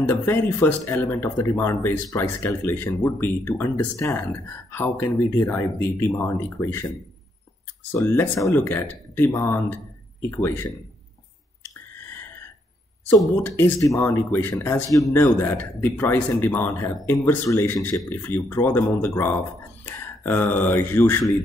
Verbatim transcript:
The very first element of the demand-based price calculation would be to understand how can we derive the demand equation. So let's have a look at demand equation. So what is demand equation? As you know that the price and demand have inverse relationship. If you draw them on the graph, uh, usually